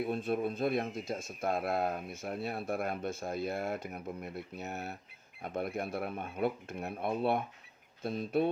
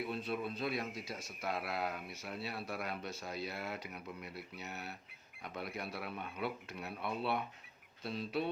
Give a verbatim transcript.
unsur-unsur yang tidak setara, misalnya antara hamba saya dengan pemiliknya, apalagi antara makhluk dengan Allah. Tentu